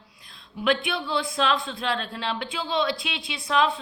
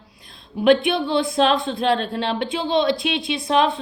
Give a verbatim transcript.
बच्चों को साफ़ सुथरा रखना, बच्चों को अच्छी अच्छी साफ़